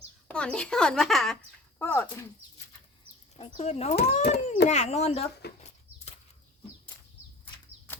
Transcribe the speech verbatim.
หอนนี่หอนว่าโคตรกลางคืนนอนอยากนอนเด้อ